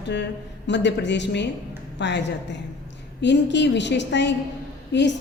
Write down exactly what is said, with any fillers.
मध्य प्रदेश में पाया जाता है। इनकी विशेषताएं इस